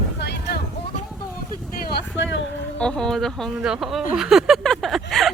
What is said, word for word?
저희는 오동도 특대에 왔어요. 어허 저허 저허.